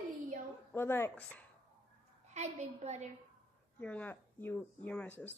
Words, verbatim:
Leo. Well, thanks. Hi, Big Brother. You're not, you, you're my sister.